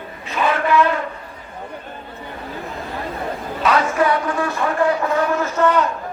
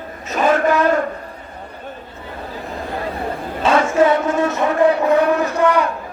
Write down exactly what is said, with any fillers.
সরকার আজকে আপনাদের সরকার প্রধান উপদেষ্টা